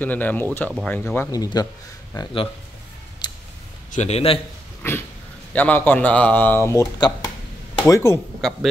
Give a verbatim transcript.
cho nên là hỗ trợ bảo hành cho bác như bình thường. Đấy, rồi chuyển đến đây em còn uh, một cặp cuối cùng, cặp